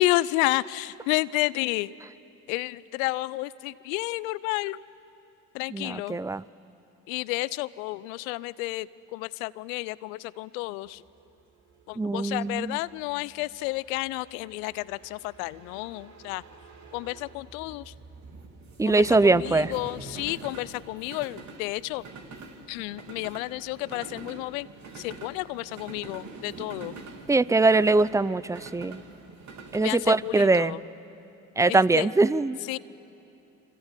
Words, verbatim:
o sea, no entendí. El trabajo es bien normal, No, tranquilo. que va. Y de hecho, co- no solamente conversar con ella, conversar con todos. Con- O sea, en Mm, verdad no es que se ve que, ay, no, que mira qué atracción fatal. No, o sea, conversa con todos, y lo conversa hizo bien, pues. conmigo, sí, conversa conmigo. De hecho, me llama la atención que para ser muy joven se pone a conversar conmigo de todo. Sí, es que a Gary le gusta mucho así. Eso Me sí hace puedo bullying decir y de él. todo. Eh, también. Este, sí.